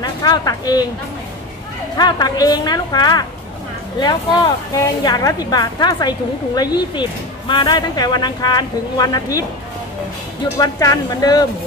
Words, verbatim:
นะข้าวตักเองข้าวตักเองนะลูกค้าแล้วก็แกงอย่างละสิบบาทถ้าใส่ถุงถุงละยี่สิบมาได้ตั้งแต่วันอังคารถึงวันอาทิตย์หยุดวันจันทร์เหมือนเดิม